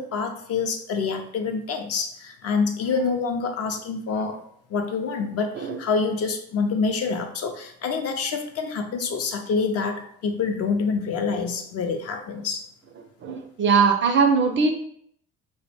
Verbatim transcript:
path feels reactive and tense, and you're no longer asking for what you want, but how you just want to measure up. So I think that shift can happen so subtly that people don't even realize where it happens. Yeah, I have noticed